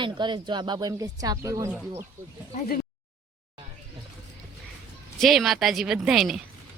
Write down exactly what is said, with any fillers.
કરે જો આ બાબુ એમ કે ચા પીવો ને પીવો. જય માતાજી બધાને.